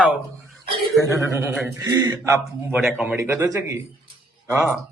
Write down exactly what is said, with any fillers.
आप बढ़िया कॉमेडी कर दो कि हाँ।